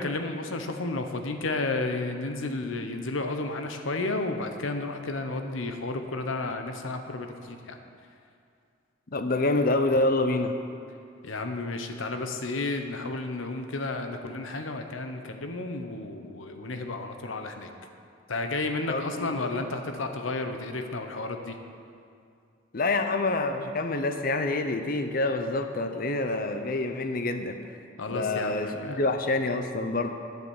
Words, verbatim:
اكلمهم مثلا اشوفهم لو فاضيين كده، ننزل ينزلوا يقعدوا معانا شويه، وبعد كده نروح كده نودي حوار الكوره ده. انا نفسي العب كوره بقالي كتير يعني. طب ده جامد قوي ده، يلا بينا. يا عم ماشي، تعالى بس ايه نحاول نقوم كده ناكل لنا حاجه، وبعد كده نكلمهم و... ونهبط على طول على هناك. انت جاي منك طب اصلا ولا انت هتطلع تغير وتقرفنا والحوارات دي؟ لا يا عم انا مش هكمل، بس يعني ايه دقيقتين كده بالظبط هتلاقيني انا جاي مني جدا. خلاص يا ده عم. الشوط دي وحشاني اصلا برضه.